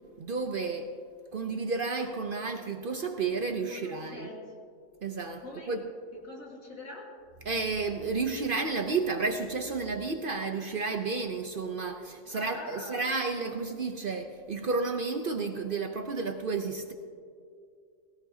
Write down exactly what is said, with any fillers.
dove condividerai con altri il tuo sapere, riuscirai. Esatto. Poi, Come? Che cosa succederà? eh, riuscirai nella vita, avrai successo nella vita e riuscirai bene, insomma, sarà, sarà il, come si dice, il coronamento dei- della, proprio della tua esistenza.